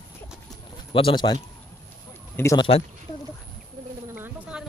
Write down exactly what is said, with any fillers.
Wag so much fun? Hindi so much fun?